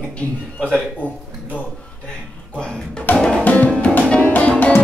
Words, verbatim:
Va a salir uno, dos, tres, cuatro.